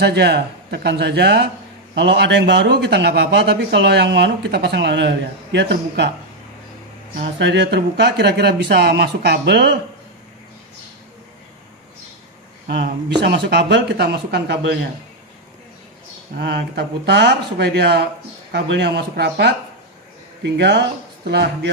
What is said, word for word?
saja, tekan saja. Kalau ada yang baru kita nggak apa-apa, tapi kalau yang baru kita pasang liner ya, dia terbuka. Nah setelah dia terbuka kira-kira bisa masuk kabel. Nah bisa masuk kabel, kita masukkan kabelnya. Nah kita putar supaya dia kabelnya masuk rapat. Tinggal setelah dia